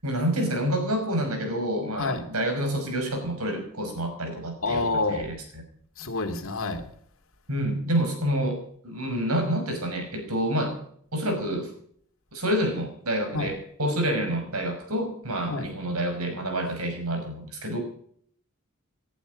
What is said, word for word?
もうなんていうんですかね、音楽学校なんだけど、まあ、はい。大学の卒業資格も取れるコースもあったりとかっていうような感じああ、ですね。すごいですね。はい。うん。でも、その、うん、な、なんていうんですかね。えっと、まあ、おそらく、それぞれの大学はい。で、オーストラリアの大学と、まあ、日はい。本の大学で学ばれた経験があると思うんですけど、